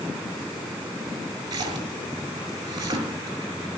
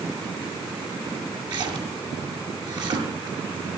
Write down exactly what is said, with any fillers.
(no speech)